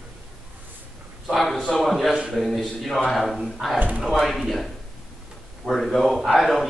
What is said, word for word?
Talking to someone yesterday, and they said, you know, I have I have no idea where to go. I don't